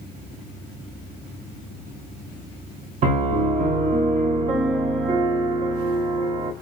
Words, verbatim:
(no speech)